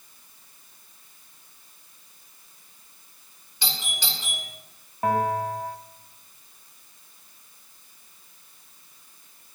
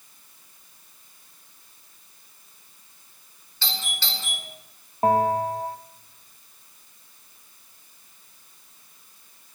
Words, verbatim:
(no speech)